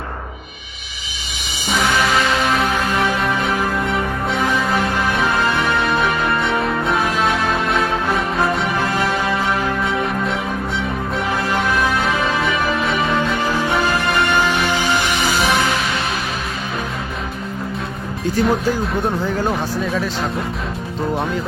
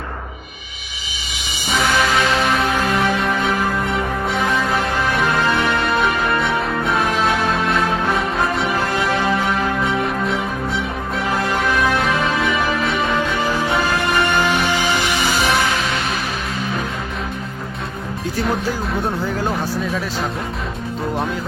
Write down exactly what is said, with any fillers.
ইতিমধ্যেই উদ্বোধন হয়ে গেল হাসানের ঘাটের শাখা। তো আমি